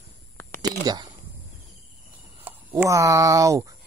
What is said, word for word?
Tiga. Wow,